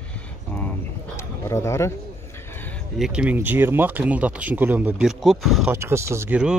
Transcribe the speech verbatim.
Арадары эки миң жыйырма кыймылдатқышын көлемі бір куб, ачкысыз кирүү,